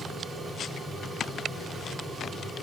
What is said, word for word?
(no speech)